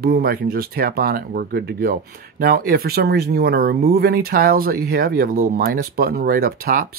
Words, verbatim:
boom, I can just tap on it and we're good to go. Now, if for some reason you want to remove any tiles that you have, you have a little minus button right up top.